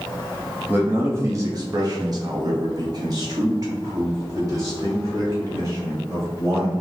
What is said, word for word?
Let none of these expressions, however, be construed to prove the distinct recognition of one